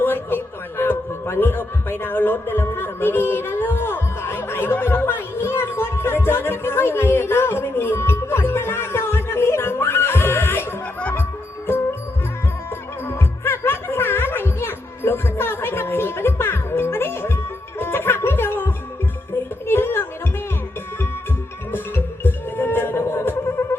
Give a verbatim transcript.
ด้วยติ๊บมันตอนนี้เอาไปดาวรถได้แล้วไม่ทำดีๆนะลูกสายไหนก็ไม่รู้สายเนี่ยคนขับรถจะไม่ค่อยดีลูกก็ไม่มีกฎจราจรนะพี่ขับรถภาษาอะไรเนี่ยสอบไปขับขี่มาหรือเปล่ามาดิจะขับให้ดูนี่เรื่องเลยน้องแม่